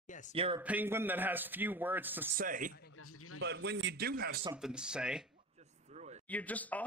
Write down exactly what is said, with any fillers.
Yes. You're a penguin that has few words to say, but when you do have something to say, you're just